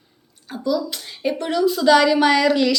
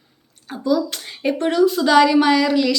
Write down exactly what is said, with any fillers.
അപ്പോൾ എപ്പോഴും സുതാര്യമായ റിലേഷൻ